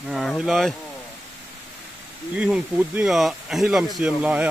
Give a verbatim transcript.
à hay lai như hùng phút đi à hay làm xiêm lại